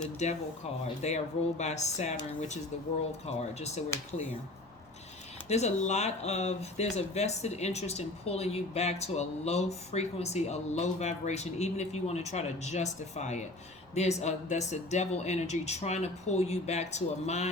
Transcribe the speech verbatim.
the Devil card. They are ruled by Saturn, which is the World card, just so we're clear. There's a lot of, there's a vested interest in pulling you back to a low frequency, a low vibration, even if you want to try to justify it. There's a, that's the Devil energy trying to pull you back to a mind